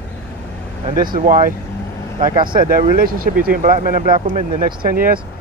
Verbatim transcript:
And this is why, like I said, that relationship between black men and black women in the next ten years